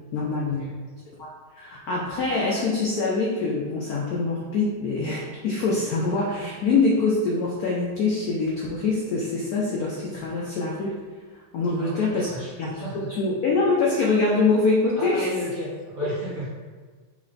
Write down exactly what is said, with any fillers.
normalement, tu vois? Après, est-ce que tu savais que, bon, c'est un peu morbide, mais il faut savoir, l'une des causes de mortalité chez les touristes, c'est ça, c'est lorsqu'ils traversent la rue en Angleterre parce qu'ils regardent surtout et non, parce qu'ils regardent du mauvais côté. Ah oui, OK. Ouais.